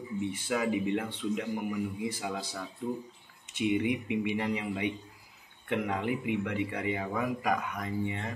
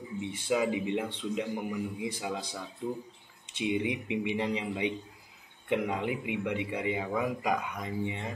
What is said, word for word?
bisa dibilang sudah memenuhi salah satu ciri pimpinan yang baik. Kenali pribadi karyawan tak hanya